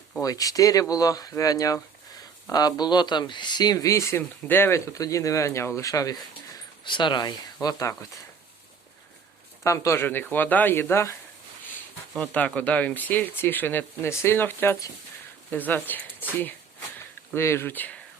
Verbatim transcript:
Ой, чотири було, виганяв. А було там сім, вісім, дев'ять, то тоді не виганяв, лишав їх в сараї. Отак от. Там теж в них вода, їда. Отак от дав їм сіль. Ці ще не, не сильно хочуть лизати, ці лижуть.